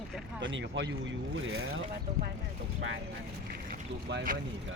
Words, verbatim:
ตัวนี้ก็พออยู่อยู่แล้วตกใบมาตกใบมันตกใบว่านี่ก็